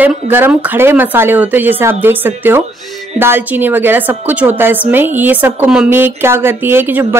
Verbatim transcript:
गरम खड़े मसाले होते हैं, जैसे आप देख सकते हो दालचीनी वगैरह सब कुछ होता है इसमें। ये सबको मम्मी क्या करती है कि जो